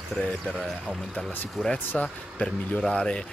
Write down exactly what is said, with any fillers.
per aumentare la sicurezza, per migliorare